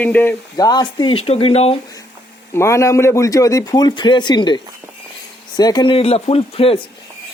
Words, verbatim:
ഇണ്ട് ജാസ്തി സ്റ്റോക്ക് ഉണ്ടാവും മാനാമിലെ വിളിച്ചു മതി ഫുൾ ഫ്രഷ് ഉണ്ട് സെക്കൻഡ് ഇല്ല ഫുൾ ഫ്രഷ്